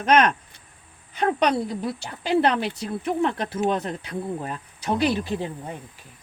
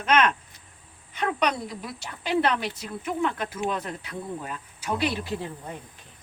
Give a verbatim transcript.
가 하룻밤 물 쫙 뺀 다음에 지금 조그맣게 들어와서 담근 거야. 저게 어. 이렇게 되는 거야, 이렇게.